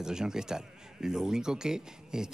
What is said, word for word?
Cristal. Lo único que... Este,